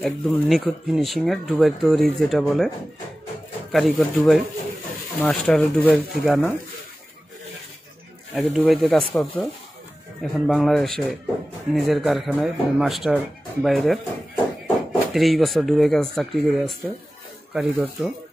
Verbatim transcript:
একদম নিখুঁত ফিনিশিংয়ের দুবাই তৈরি যেটা বলে, কারিগর দুবাই, মাস্টার দুবাই থেকে আনা। আগে দুবাইতে কাজ করত, এখন বাংলাদেশে নিজের কারখানায় মাস্টার বাইরের। ত্রিশ বছর দুবাই কাজ চাকরি করে আসছে কারিগর তো।